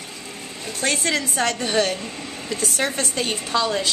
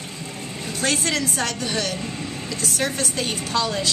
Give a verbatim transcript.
and place it inside the hood with the surface that you've polished